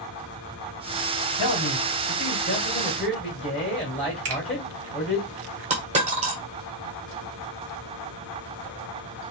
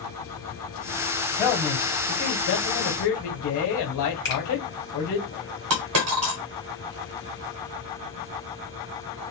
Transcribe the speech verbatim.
Tell me, did these gentlemen appear to be gay and light-hearted, or did...